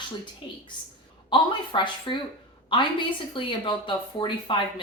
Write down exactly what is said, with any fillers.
actually takes. All my fresh fruit, I'm basically about the forty-five